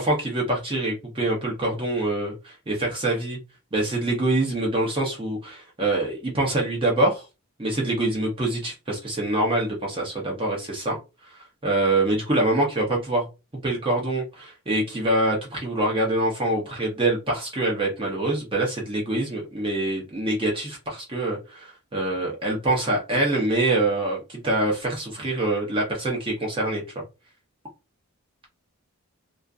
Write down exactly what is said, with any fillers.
enfant qui veut partir et couper un peu le cordon euh, et faire sa vie, ben, c'est de l'égoïsme dans le sens où euh, il pense à lui d'abord, mais c'est de l'égoïsme positif parce que c'est normal de penser à soi d'abord et c'est ça. Euh, mais du coup, la maman qui va pas pouvoir couper le cordon et qui va à tout prix vouloir garder l'enfant auprès d'elle parce qu'elle va être malheureuse, ben là, c'est de l'égoïsme, mais négatif parce que euh, elle pense à elle, mais euh, quitte à faire souffrir euh, la personne qui est concernée, tu vois.